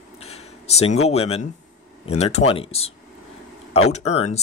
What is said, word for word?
Single women in their twenties out-earn